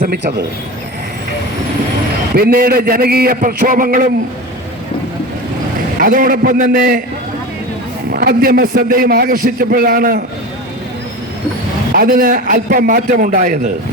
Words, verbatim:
ശ്രമിച്ചത്. പിന്നീട് ജനകീയ പ്രക്ഷോഭങ്ങളും അതോടൊപ്പം തന്നെ മാധ്യമ ശ്രദ്ധയും ആകർഷിച്ചപ്പോഴാണ് അതിന് അല്പം മാറ്റമുണ്ടായത്.